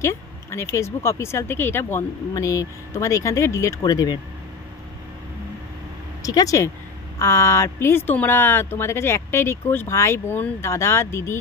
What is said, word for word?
মানে Facebook official থেকে এটা বন্ধ, মানে তোমাদের এখান থেকে ডিলিট করে দেবে, ঠিক আছে। আর প্লিজ তোমরা, তোমাদের কাছে একটাই রিকোয়েস্ট, ভাই বোন দাদা দিদি